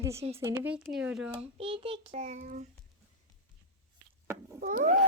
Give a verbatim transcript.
Kardeşim seni bekliyorum. Bir dakika.